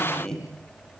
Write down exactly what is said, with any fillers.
(no speech)